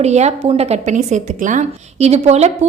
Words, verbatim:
பொடியாக பூண்டை கட் பண்ணி சேர்த்துக்கலாம். இது போல் பூ